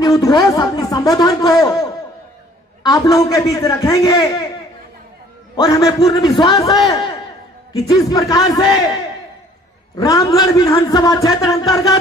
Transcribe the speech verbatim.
उद्घोष अपने संबोधन को आप लोगों के बीच रखेंगे और हमें पूर्ण विश्वास है कि जिस प्रकार से रामगढ़ विधानसभा क्षेत्र अंतर्गत